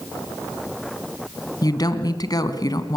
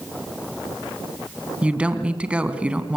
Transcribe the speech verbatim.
You don't need to go if you don't want to.